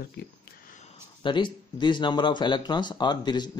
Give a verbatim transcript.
That is, this number of electrons or this